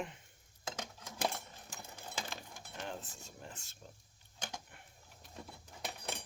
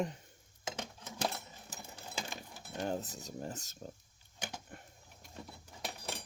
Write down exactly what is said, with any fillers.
Oh, this is a mess, but